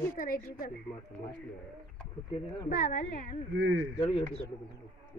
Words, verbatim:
इधर इधर बाबा ले जरूर ये कर लो।